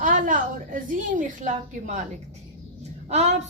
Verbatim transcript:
आला और अजीम इखलाक के मालिक थे। आप